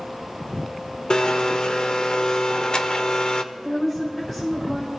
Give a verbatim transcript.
There was an excellent one.